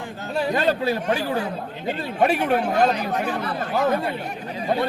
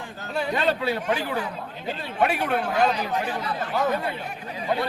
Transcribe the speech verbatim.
ஏழை பிள்ளைங்களை படிக்க விடுங்கம்மா, படிக்க விடுங்கம்மா, ஏழை பிள்ளைங்க படிக்க விடுங்க.